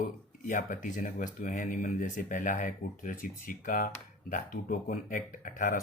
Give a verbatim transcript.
ये आपत्तिजनक वस्तुएं हैं निम्न जैसे पहला है कूटरचित सिक्का, धातु टोकन एक्ट अठारह